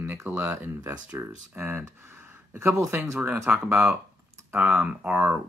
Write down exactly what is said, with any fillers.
Nikola Investors. And a couple of things we're going to talk about um, are